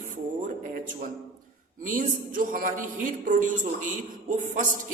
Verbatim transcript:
four H one means जो हमारी heat produce होगी वो फर्स्ट